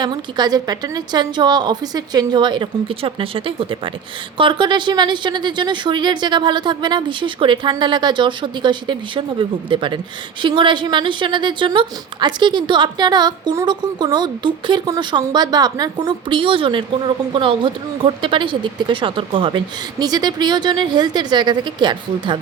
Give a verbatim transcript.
এমনকি কাজের প্যাটার্নের চেঞ্জ হওয়া, অফিসের চেঞ্জ হওয়া, এরকম কিছু আপনার সাথে হতে পারে। কর্কট রাশির মানুষজনদের জন্য শরীরের জায়গা ভালো থাকবে না, বিশেষ করে ঠান্ডা লাগা, জ্বর, সর্দি, কাশিতে ভীষণভাবে ভুগতে পারেন। সিংহ রাশির মানুষজনদের জন্য আজকে কিন্তু আপনারা কোনো রকম কোনো দুঃখের কোনো সংবাদ বা আপনার কোনো প্রিয়জনের কোনো রকম কোনো অঘটন ঘটতে পারে, সেদিক থেকে সতর্ক হবেন। নিজেদের প্রিয়জনের হেলথের জায়গা থেকে কেয়ারফুল থাকবেন।